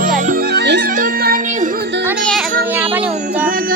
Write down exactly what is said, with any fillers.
यस्तो पनि हुँदैन